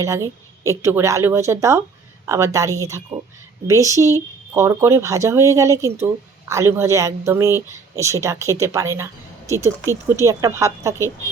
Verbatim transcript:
লাগে একটু করে আলু ভাজা দাও, আবার দাঁড়িয়ে থাকো। বেশি করকরে ভাজা হয়ে গেলে কিন্তু আলু ভাজা একদমই সেটা খেতে পারে না, তিত তিতকুটি একটা ভাব থাকে।